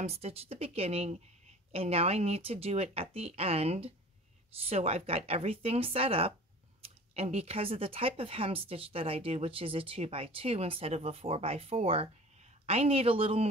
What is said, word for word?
stitch at the beginning, and now I need to do it at the end. So I've got everything set up, and because of the type of hem stitch that I do, which is a two by two instead of a four by four, I need a little more